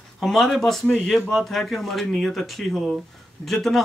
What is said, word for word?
हमारे बस में ये बात है कि हमारी नीयत अच्छी हो, जितना